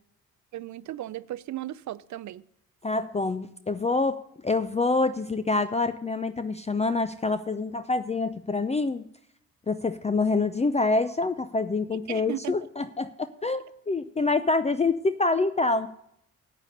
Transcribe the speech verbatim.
Foi muito bom. Depois te mando foto também. Tá bom. Eu vou, eu vou desligar agora que minha mãe tá me chamando. Acho que ela fez um cafezinho aqui para mim, para você ficar morrendo de inveja, um cafezinho com queijo. E mais tarde a gente se fala então.